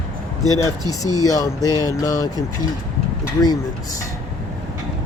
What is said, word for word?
Did F T C um, ban non-compete agreements?